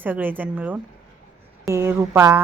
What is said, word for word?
सगळेजण मिळून. हे रूपा